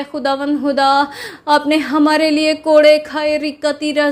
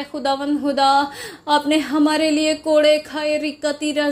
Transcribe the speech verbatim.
खुदावन खुदा आपने हमारे लिए कोड़े खाए, रिकती